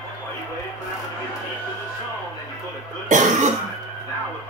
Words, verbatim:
Well, he waited for them to get deep in the zone, and he put a good line. Now with